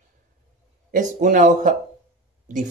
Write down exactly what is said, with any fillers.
Es una hoja difícil.